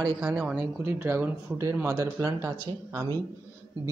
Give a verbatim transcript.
আমার এখানে অনেকগুলি ড্রাগন ফ্রুটের মাদার প্লান্ট আছে। আমি